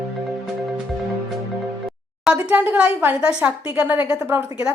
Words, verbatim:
പതിറ്റാണ്ടുകളായി വനിതാ ശാക്തീകരണ രംഗത്ത് പ്രവർത്തിക്കുന്ന